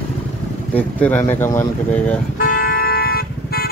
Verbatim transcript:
देखते रहने का मन करेगा।